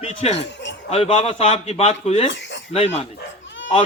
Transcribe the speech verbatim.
पीछे हैं, अभी बाबा साहब की बात को ये नहीं माने। और